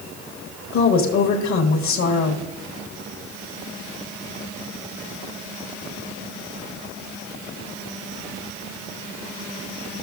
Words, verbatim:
Paul was overcome with sorrow.